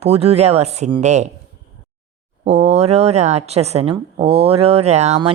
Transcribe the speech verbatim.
പുരുരവസിൻ്റെ. ഓരോ രാക്ഷസനും ഓരോ രാമൻ